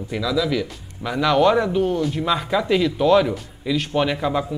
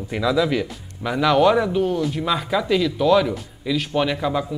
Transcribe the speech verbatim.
Não tem nada a ver. Mas na hora do, de marcar território, eles podem acabar com